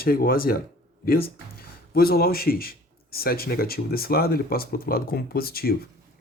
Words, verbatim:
é igual a zero, beleza? Vou isolar o x. sete negativo desse lado, ele passa para o outro lado como positivo.